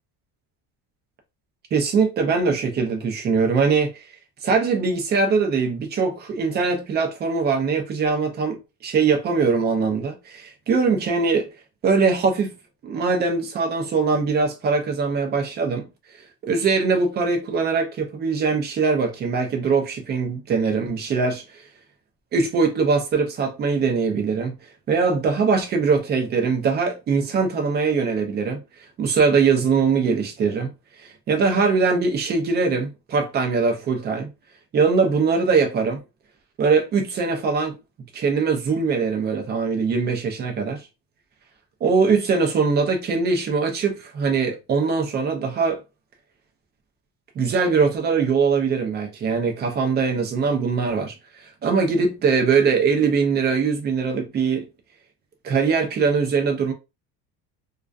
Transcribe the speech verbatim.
Kesinlikle ben de o şekilde düşünüyorum. Hani sadece bilgisayarda da değil, birçok internet platformu var. Ne yapacağımı tam şey yapamıyorum o anlamda. Diyorum ki hani böyle hafif, madem sağdan soldan biraz para kazanmaya başladım. Üzerine bu parayı kullanarak yapabileceğim bir şeyler bakayım. Belki dropshipping denerim. Bir şeyler üç boyutlu bastırıp satmayı deneyebilirim. Veya daha başka bir rotaya giderim. Daha insan tanımaya yönelebilirim. Bu sırada yazılımımı geliştiririm. Ya da harbiden bir işe girerim. Part time ya da full time. Yanında bunları da yaparım. Böyle üç sene falan kendime zulmederim böyle tamamıyla yirmi beş yaşına kadar. O üç sene sonunda da kendi işimi açıp hani ondan sonra daha güzel bir rotada yol alabilirim belki. Yani kafamda en azından bunlar var. Ama gidip de böyle elli bin lira, yüz bin liralık bir kariyer planı üzerine dur